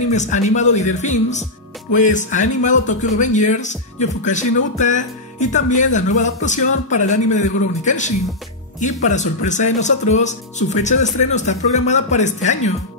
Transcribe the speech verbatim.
animes animado Leader Films, pues ha animado Tokyo Revengers, Yofukashi no Uta y también la nueva adaptación para el anime de Rurouni Kenshin. Y para sorpresa de nosotros, su fecha de estreno está programada para este año.